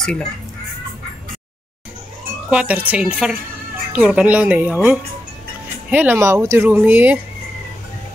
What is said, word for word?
sila. Quarter chain far tur kan lo nei yang he lama u ti room hi